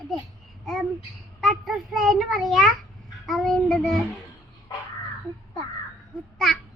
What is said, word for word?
Butterfly എന്ന് പറയാ അറിയേണ്ടത്.